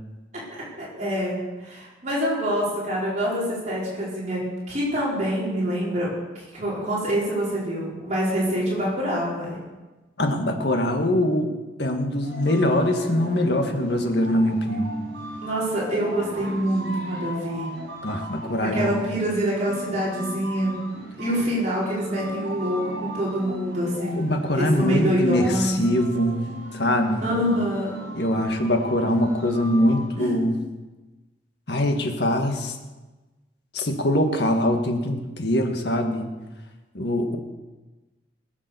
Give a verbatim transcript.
É. Mas eu gosto, cara, eu gosto dessa estéticazinha, que também me lembra, que, que eu- com- esse você viu, o mais recente, o Bacurau, velho. Ah, não, Bacurau é um dos melhores, se não o melhor filme brasileiro, na minha opinião. Nossa, eu gostei muito quando eu vi Ah, Bacurau é aquela bom. pirazinha daquela cidadezinha, e o final que eles metem o louco com todo mundo, O assim, Bacurau é eles são meio muito doidões. imersivo, sabe? Aham. Eu acho o Bacurau uma coisa muito. Ai, te faz se colocar lá o tempo inteiro, sabe? O,